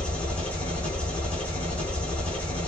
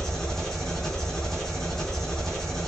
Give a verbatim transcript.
(no speech)